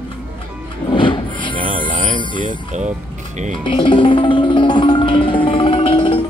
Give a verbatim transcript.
Now line it up, king.